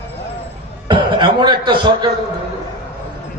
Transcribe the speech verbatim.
এমন একটা সরকার